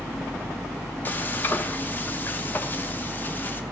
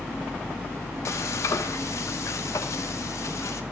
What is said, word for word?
(no speech)